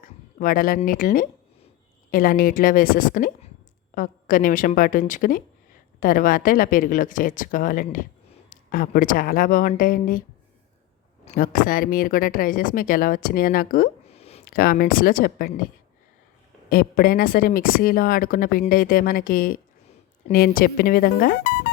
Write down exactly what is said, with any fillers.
వడలన్నిటిని ఇలా నీటిలో వేసేసుకుని ఒక్క నిమిషం పాటు ఉంచుకుని తర్వాత ఇలా పెరుగులోకి చేర్చుకోవాలండి. అప్పుడు చాలా బాగుంటాయండి. ఒకసారి మీరు కూడా ట్రై చేసి మీకు ఎలా వచ్చినాయో నాకు కామెంట్స్లో చెప్పండి. ఎప్పుడైనా సరే మిక్సీలో ఆడుకున్న పిండి అయితే మనకి నేను చెప్పిన విధంగా